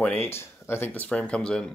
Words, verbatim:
point eight, I think this frame comes in.